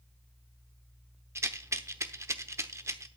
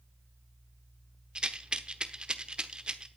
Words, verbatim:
(no speech)